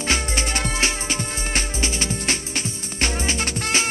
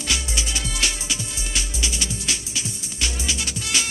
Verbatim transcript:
(no speech)